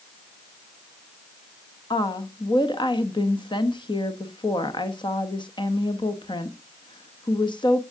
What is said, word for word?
Ah, would I had been sent here before I saw this amiable Prince, who was so